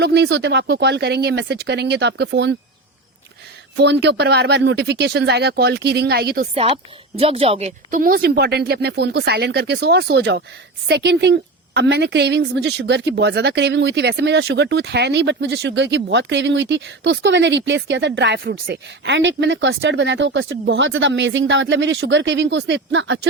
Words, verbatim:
लोग नहीं सोते, वो आपको कॉल करेंगे, मैसेज करेंगे, तो आपके फोन फोन के ऊपर बार बार नोटिफिकेशंस आएगा, कॉल की रिंग आएगी, तो उससे आप जग जाओगे। तो मोस्ट इंपॉर्टेंटली अपने फोन को साइलेंट करके सो और सो जाओ। सेकेंड थिंग, अब मैंने क्रेविंग्स, मुझे शुगर की बहुत ज्यादा क्रेविंग हुई थी। वैसे मेरा शुगर टूथ है नहीं, बट मुझे शुगर की बहुत क्रेविंग हुई थी, तो उसको मैंने रिप्लेस किया था ड्राई फ्रूट से। एंड एक मैंने कस्टर्ड बनाया था, वो कस्टर्ड बहुत ज्यादा अमेजिंग था। मतलब मेरी शुगर क्रेविंग को उसने इतना अच्छा